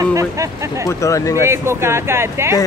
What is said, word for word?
Ko tɔɔrɔ ne ka